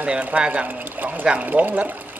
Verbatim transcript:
Thì mình pha gần khoảng gần bốn lít